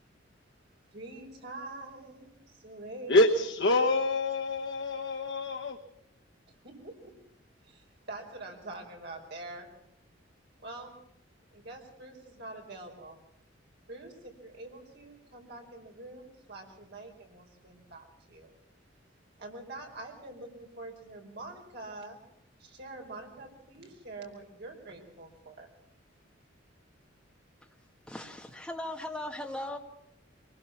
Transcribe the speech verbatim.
Three times surrender. It's so. That's what I'm talking about there. Well, I guess Bruce is not available. Bruce, if you're able to, come back in the room, flash your mic, and we'll swing back to you. And with that, I've been looking forward to hear Monica share. Monica, please share what you're grateful for. Hello, hello, hello.